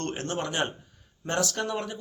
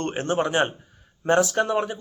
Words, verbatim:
എന്ന് പറഞ്ഞാൽ മെറസ്ക എന്ന് പറഞ്ഞ